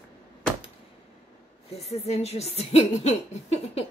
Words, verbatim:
This is interesting.